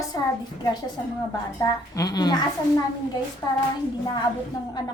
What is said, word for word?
Sa disgrasya sa mga bata. Mm-mm. Inaasan namin guys para hindi naaabot ng anak